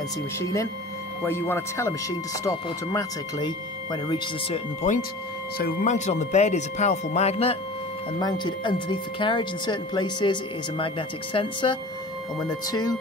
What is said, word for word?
C N C machining, where you want to tell a machine to stop automatically when it reaches a certain point. So mounted on the bed is a powerful magnet, and mounted underneath the carriage in certain places is a magnetic sensor, and when the two